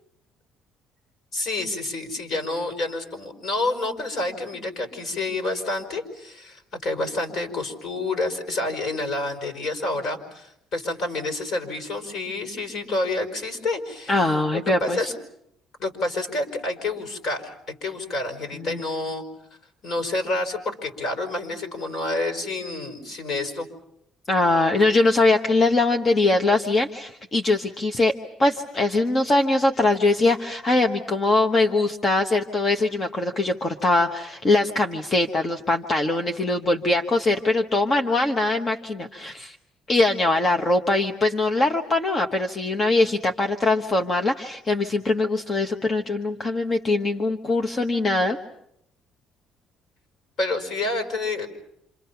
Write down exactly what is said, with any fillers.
Sí, sí, sí, sí, ya no, ya no es como, no, no, pero sabe que mira que aquí sí hay bastante, acá hay bastante de costuras, es- hay- en las lavanderías ahora prestan también ese servicio, sí, sí, sí, todavía existe. Ay, Lo que vea pasa pues. es, lo que pasa es que hay que hay que buscar, hay que buscar, Angelita, y no, no cerrarse, porque claro, imagínese cómo no va a haber sin, sin esto. Ah, no, yo no sabía que en las lavanderías lo hacían y yo sí quise, pues hace unos años atrás yo decía, ay, a mí cómo me gusta hacer todo eso y yo me acuerdo que yo cortaba las camisetas, los pantalones y los volvía a coser, pero todo manual, nada de máquina y dañaba la ropa y pues no la ropa nueva, pero sí una viejita para transformarla y a mí siempre me gustó eso, pero yo nunca me metí en ningún curso ni nada. Pero sí, a ver,